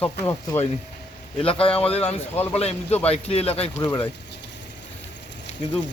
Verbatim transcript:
স্বপ্নে ভাবতে পারিনি। এলাকায় আমাদের, আমি সকালবেলা এমনিতেও বাইক নিয়ে এলাকায় ঘুরে বেড়াই, কিন্তু